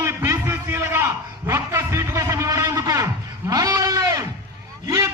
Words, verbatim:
బీసీసీలుగా ఒక్క సీటు కోసం ఇవ్వడానికి మమ్మల్ని ఈ